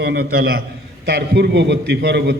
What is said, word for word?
তার পূর্ববর্তী পরবর্তী